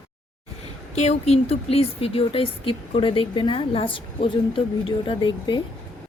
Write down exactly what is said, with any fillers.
কেউ কিন্তু প্লিজ ভিডিওটা স্কিপ করে দেখবে না, লাস্ট পর্যন্ত ভিডিওটা দেখবে।